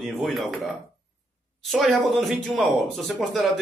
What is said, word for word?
em voo inaugurar. Só em Rua Rodônia, vinte e uma obras. Se você considerar